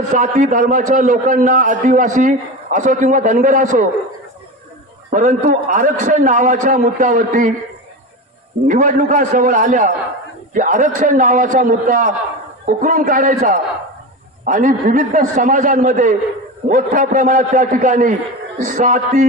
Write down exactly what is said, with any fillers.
जाती धर्माच्या लोकांना, आदिवासी असो किंवा धनगर असो, परंतु आरक्षण नावाच्या मुद्द्यावरती निवडणुका जवळ आल्या की आरक्षण नावाचा मुद्दा उकरून काढायचा आणि विविध समाजांमध्ये मोठ्या प्रमाणात त्या ठिकाणी जाती